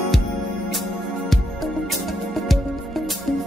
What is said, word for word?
(no speech)